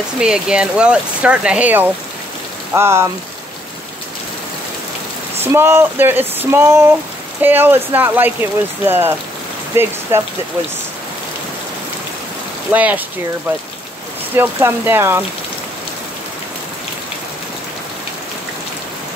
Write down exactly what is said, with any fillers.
It's me again. Well, it's starting to hail. Um, small, there is small hail. It's not like it was the big stuff that was last year, but it's still come down.